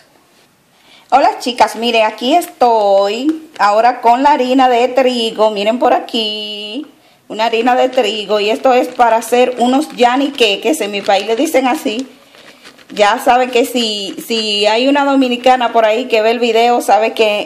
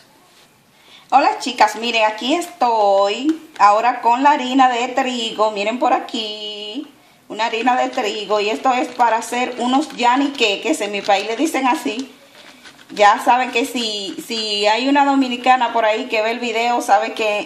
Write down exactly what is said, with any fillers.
Hola chicas, miren, aquí estoy ahora con la harina de trigo. Miren por aquí, una harina de trigo, y esto es para hacer unos yaniqueques. En mi país le dicen así. Ya saben que si, si hay una dominicana por ahí que ve el video, sabe que